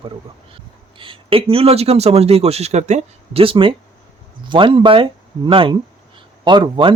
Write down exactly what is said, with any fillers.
पर होगा। एक न्यू लॉजिक हम समझने की कोशिश करते हैं जिसमें वन बाय नाइन और वन